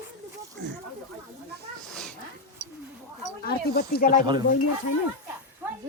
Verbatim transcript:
आरती बत्ती जलाइदिनु बहिनी छैन